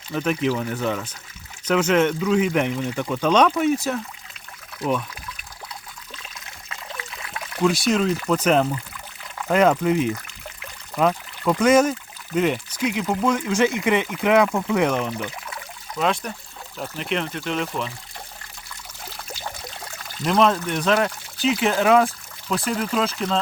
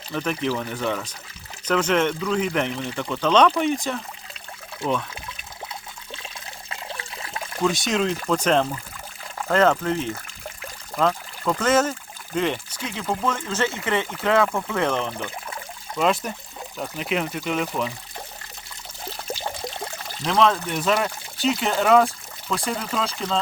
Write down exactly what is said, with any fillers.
Отакі вони зараз. Це вже другий день вони так от лапаються. О. Курсірують по цьому. А я, привіт. А? Поплили? Диви, скільки побули, і вже ікра, ікра поплила вон до. Бачите? Так, накинути телефон. Нема, зараз тільки раз посиди трошки на